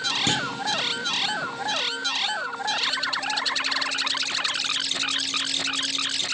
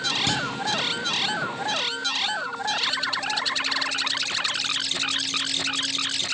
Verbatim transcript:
(no speech)